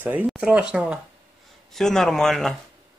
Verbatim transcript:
И страшного. Все нормально.